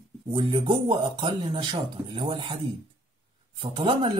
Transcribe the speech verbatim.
واللي جوه أقل نشاطا اللي هو الحديد. فطالما اللي